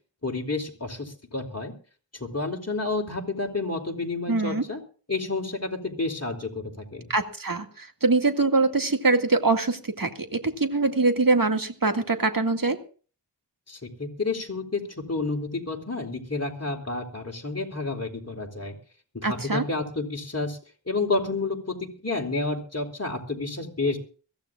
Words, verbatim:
পরিবেশ অস্বস্তিকর হয়, ছোট আলোচনা ও ধাপে ধাপে মতবিনিময় হুম। চর্চা এই সমস্যা কাটাতে বেশ সাহায্য করে থাকে। আচ্ছা। তো নিজের দুর্বলতা স্বীকারে যদি অস্বস্তি থাকে, এটা কিভাবে ধীরে, ধীরে মানসিক বাধাটা কাটানো যায়? সেক্ষেত্রে শুরুতে ছোট অনুভূতির কথা লিখে রাখা বা কারোর সঙ্গে ভাগাভাগি করা যায়। ধাপে আচ্ছা। ধাপে আত্মবিশ্বাস এবং গঠনমূলক প্রতিক্রিয়া নেওয়ার চর্চা আত্মবিশ্বাস বেশ